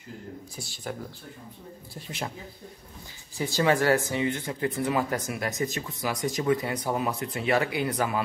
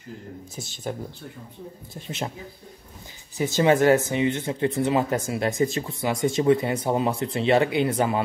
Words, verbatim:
seçki keçə bilər. Çəkmişəm. Seçki məcəlləsinin yüz üç nöqtə üçüncü maddəsində seçki qutusuna seçki bülteninin salınması üçün yarıq eyni zamanda